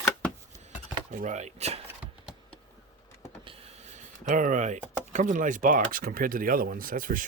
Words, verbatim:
All right. All right. Comes in a nice box compared to the other ones, that's for sure.